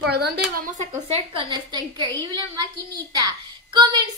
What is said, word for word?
por dónde vamos a coser con nuestra increíble maquinita. ¡Comencemos!